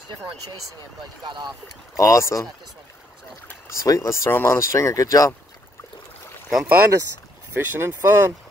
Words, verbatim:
Different one chasing it, but you got off. Awesome. This one, so. Sweet, let's throw them on the stringer. Good job. Come find us. Fishing and fun.